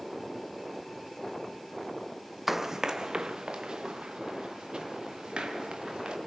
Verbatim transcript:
(no speech)